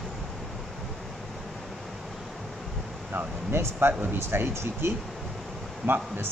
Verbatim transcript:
Now the next part will be slightly tricky. Mark the